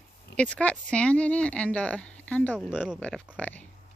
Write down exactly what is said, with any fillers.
It's got sand in it and a, and a little bit of clay.